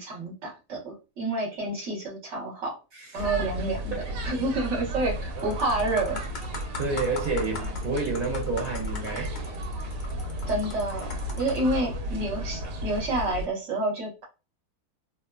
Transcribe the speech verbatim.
常打的，因为天气就超好，然后凉凉的，所以不怕热。对，而且也不会有那么多汗，应该。真的，就是因为流流下来的时候就